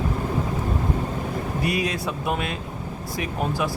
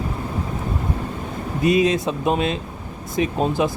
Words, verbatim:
दिए गए शब्दों में से कौन सा